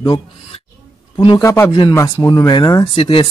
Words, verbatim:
Donc, pour nous capables de jouer une masse monomène, c'est très